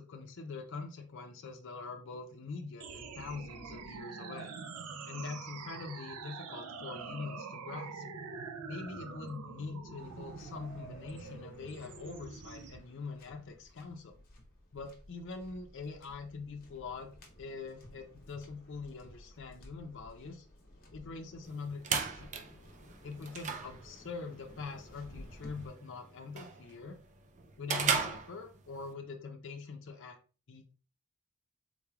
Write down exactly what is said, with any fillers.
consider consequences that are both immediate and thousands of years away, and that's incredibly difficult for humans to grasp. Maybe it would need to involve some combination of A I oversight and human ethics counsel. But even A I could be flawed if it doesn't fully understand human values. It raises another question. If we could observe the past or future but not interfere, would it be safer, or would the temptation to act be